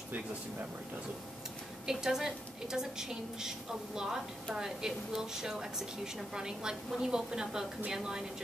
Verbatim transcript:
the existing memory, does it? It doesn't, it doesn't change a lot, but it will show execution of running. Like when you open up a command line and just